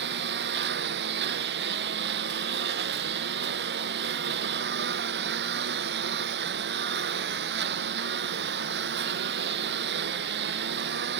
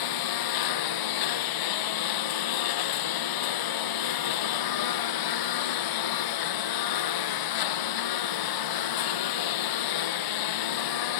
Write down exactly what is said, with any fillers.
(no speech)